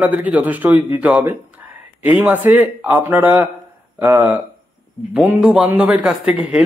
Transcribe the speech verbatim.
আপনাদেরকে যথেষ্টই দিতে হবে। এই মাসে আপনারা বন্ধু বান্ধবের কাছ থেকে হেল্প